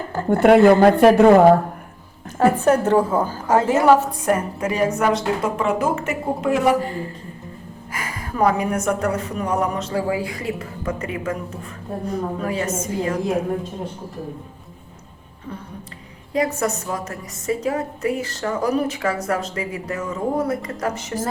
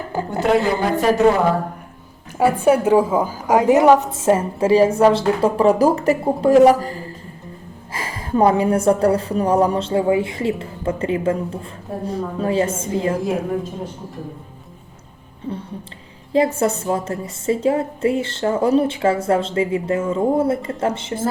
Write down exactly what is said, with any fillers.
Втроєм, а це друга. А це друга. Ходила в центр, як завжди, то продукти купила. Мамі не зателефонувала, можливо, і хліб потрібен був. Та нема, ну, я свій. Є, ми вчора ж купили. Угу. Як засватані, сидять, тиша. Онучка, як завжди, відеоролики, там щось.